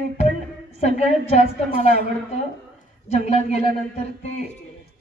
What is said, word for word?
पण सगळ्यात जास्त मला आवडतं जंगलात गेल्यानंतर ते